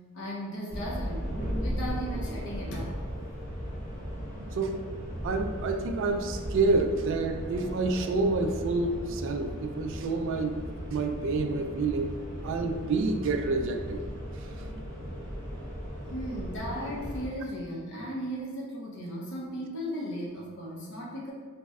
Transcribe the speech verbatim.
and this doesn't without even setting it up. So I'm, I think I'm scared that if I show my full self, if I show my my pain, my feeling, I'll be get rejected. Hmm, that fear is real, and here is the truth, you know. Some people will leave, of course, not because